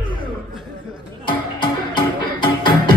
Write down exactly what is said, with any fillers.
(no speech)